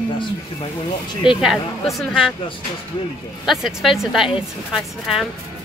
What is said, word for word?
That's, we can make one a lot cheaper. You can. Got some ham. That's, that's really good. That's expensive, that is, some price of ham.